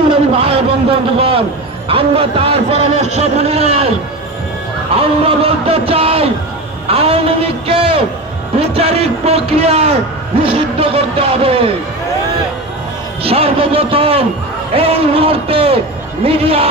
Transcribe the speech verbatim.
ভাই বন্ধুগণ, আমরা তার পরামর্শ মানি নাই। আমরা বলতে চাই আওয়ামী লীগকে বিচারিক প্রক্রিয়ায় নিষিদ্ধ করতে হবে। সর্বপ্রথম এই মুহূর্তে মিডিয়া